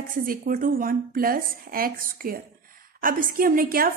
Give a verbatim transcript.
X is equal to one plus x square. अब इसकी हमने क्या